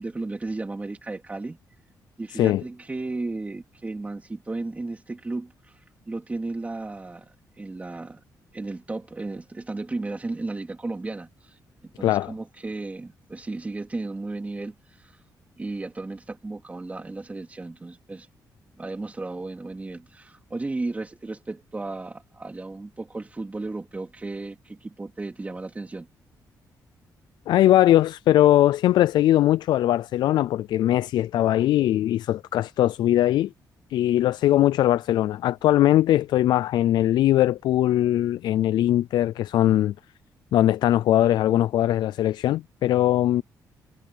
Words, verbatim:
de Colombia que se llama América de Cali. Y fíjate sí. que, que el mancito en, en este club lo tiene en la en la en el top, eh, están de primeras en, en la liga colombiana. Entonces claro. como que pues sí, sigue teniendo un muy buen nivel y actualmente está convocado en la, en la selección, entonces pues ha demostrado buen, buen nivel. Oye, y res, respecto a, a ya un poco el fútbol europeo, ¿qué, qué equipo te, te llama la atención? Hay varios, pero siempre he seguido mucho al Barcelona porque Messi estaba ahí, hizo casi toda su vida ahí, y lo sigo mucho al Barcelona. Actualmente estoy más en el Liverpool, en el Inter, que son donde están los jugadores, algunos jugadores de la selección, pero